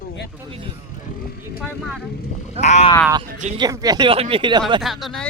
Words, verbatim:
આ જિંદગી પહેલી વાર બી નંબર તો નહીં